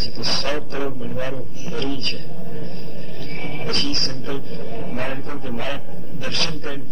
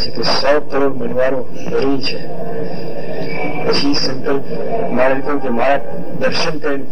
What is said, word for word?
कि सौ करोड़ मनवारों यही है। પછી સંકલ્પ મારે તો કે મારા દર્શન કરીને